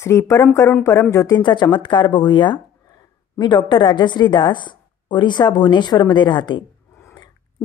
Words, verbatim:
श्री परम करुण परम ज्योतींचा चमत्कार बघूया। मी डॉक्टर राजश्री दास, ओरिसा भुवनेश्वरमध्ये राहते।